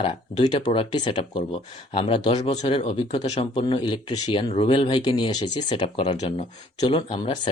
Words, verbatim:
ছাড়া দুইটা প্রোডাক্টই সেট আপ করবো। আমরা দশ বছরের অভিজ্ঞতা সম্পন্ন ইলেকট্রিশিয়ান রুবেল ভাইকে নিয়ে এসেছি সেট আপ করার জন্য। চলুন আমরা